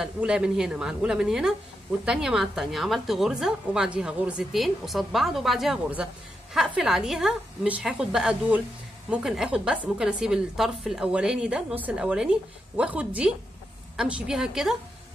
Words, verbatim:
الاولى من هنا مع الاولى من هنا والثانيه مع الثانيه، عملت غرزه وبعديها غرزتين قصاد بعض وبعديها غرزه، هقفل عليها. مش هاخد بقى دول، ممكن اخد بس ممكن اسيب الطرف الاولاني ده النص الاولاني واخد دي امشي بيها كده